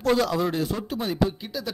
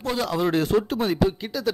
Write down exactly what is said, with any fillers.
அப்போது அவருடைய சொத்து மதிப்பு கிட்டத்தட்ட